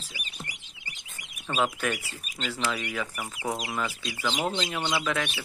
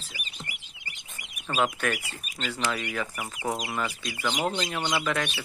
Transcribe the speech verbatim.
в аптеці. Не знаю, як там в кого в нас під замовлення вона береться.